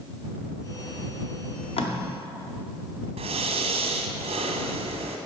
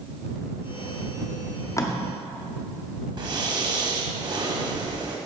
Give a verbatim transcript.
(no speech)